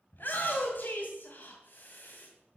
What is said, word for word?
(no speech)